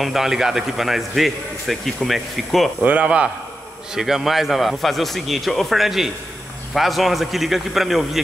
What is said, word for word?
Vamos dar uma ligada aqui pra nós ver isso aqui como é que ficou. Ô, Navarro, chega mais, Navarro. Vou fazer o seguinte, ô, ô Fernandinho, faz honras aqui, liga aqui pra me ouvir